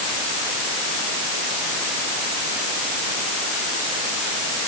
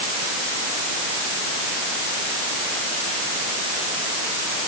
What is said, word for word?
(no speech)